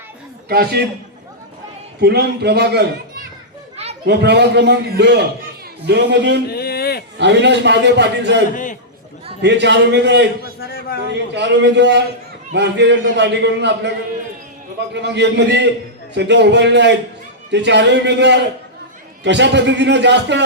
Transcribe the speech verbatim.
काशी पूनम प्रभाकर व प्रभाग क्रमांक ड ड मधून अविनाश महादेव पाटील साहेब हे चार उमेदवार आहेत। हे चार उमेदवार भारतीय जनता पार्टीकडून आपल्याकडे प्रभाग क्रमांक एक मध्ये सध्या उभारलेले आहेत। ते चारही उमेदवार कशा पद्धतीने जास्त